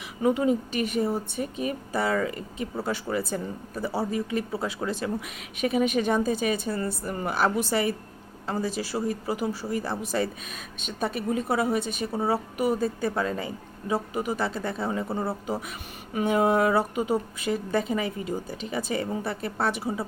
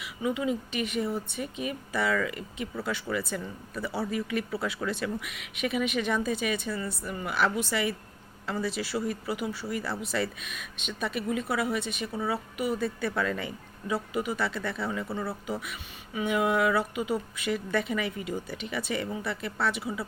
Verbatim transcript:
নতুন একটি সে হচ্ছে কি তার কি প্রকাশ করেছেন, তাদের অডিও ক্লিপ প্রকাশ করেছে এবং সেখানে সে জানতে চেয়েছেন আবু সাইদ, আমাদের যে শহীদ, প্রথম শহীদ আবু সাইদ, সে তাকে গুলি করা হয়েছে, সে কোনো রক্ত দেখতে পারে নাই, রক্ত তো তাকে দেখা হয় না, কোনো রক্ত রক্ত তো সে দেখে নাই ভিডিওতে, ঠিক আছে। এবং তাকে পাঁচ ঘন্টা